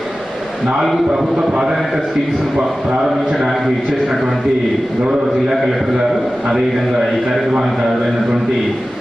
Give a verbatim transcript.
నాలుగు ప్రభుత్వ ప్రాధాన్యత స్కీమ్స్ ప్రారంభించడానికి ఇచ్చేసినటువంటి గౌరవ జిల్లా కలెక్టర్ గారు, అదేవిధంగా ఈ కార్యక్రమానికి హాజరైనటువంటి